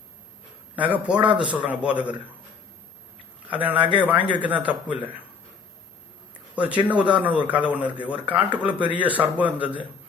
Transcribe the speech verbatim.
நகை போடாத சொல்கிறாங்க போதகர். அந்த நகையை வாங்கி வைக்கிறதா தப்பு இல்லை. ஒரு சின்ன உதாரணம், ஒரு கதை ஒன்று இருக்குது. ஒரு காட்டுக்குள்ளே பெரிய சர்ப்பம் இருந்தது.